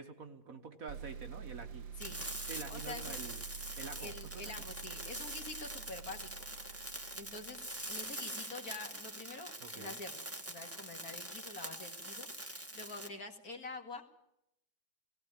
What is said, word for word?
Eso con, con un poquito de aceite, ¿no? Y el ají. Sí. El ají, o sea, no, el, el ajo. El, el ajo, sí. Es un guisito súper básico. Entonces, en ese guisito ya, lo primero okay. es hacerlo. O sea, es comenzar el guiso, la base del guiso. Luego agregas el agua